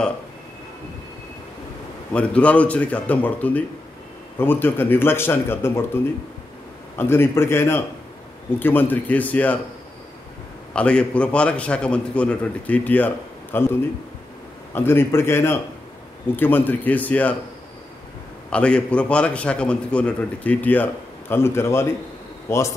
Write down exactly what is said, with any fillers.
మరి దురాలోచనకి అద్దం పడుతుంది, ప్రభుత్వం యొక్క నిర్లక్ష్యానికి అద్దం పడుతుంది. అందుకని ఇప్పటికైనా ముఖ్యమంత్రి కేసీఆర్ అలాగే పురపాలక శాఖ మంత్రిగా ఉన్నటువంటి కేటీఆర్ కలుతుంది. అందుకని ఇప్పటికైనా ముఖ్యమంత్రి కేసీఆర్ అలాగే పురపాలక శాఖ మంత్రిగా ఉన్నటువంటి కేటీఆర్ కళ్ళు తెరవాలి. వాస్తవ